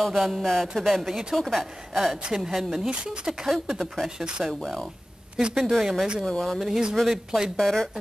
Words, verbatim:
Well done uh, to them. But you talk about uh, Tim Henman. He seems to cope with the pressure so well. He's been doing amazingly well. I mean, he's really played better.